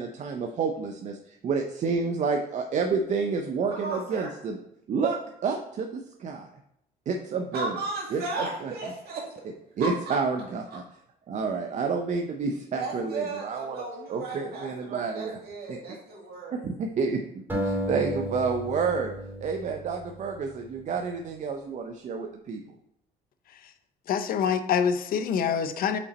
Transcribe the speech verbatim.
a time of hopelessness, when it seems like uh, everything is working on, against them, look up to the sky. It's a bird. It's, a, it's our God. All right. I don't mean to be sacrilegious. I don't want to offend anybody. Thank you for the word. Amen. Doctor Ferguson, you got anything else you want to share with the people? Pastor Mike, I was sitting here. I was kind of